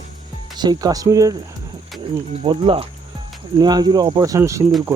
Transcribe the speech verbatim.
সেই কাশ্মীরের বদলা নেওয়া হয়েছিল অপারেশন সিন্দুর করে।